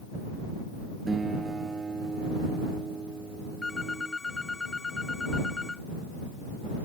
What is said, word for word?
(no speech)